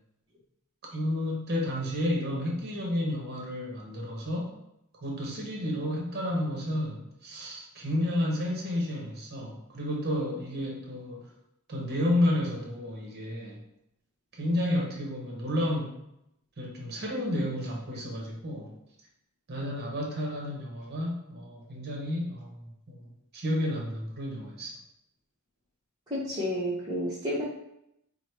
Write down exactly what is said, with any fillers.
그때 당시에 이런 획기적인 영화를 만들어서 그것도 쓰리디로 했다라는 것은 굉장한 센세이션이었어. 그리고 또 이게 또 어떤 내용 면에서도 이게 굉장히 어떻게 보면 놀라운 좀 새로운 내용을 담고 있어가지고 나는 아바타라는 영화가 어, 굉장히 어, 좀 기억에 남는 그런 영화였어. 그치. 그 스티븐